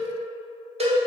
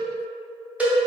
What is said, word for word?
(no speech)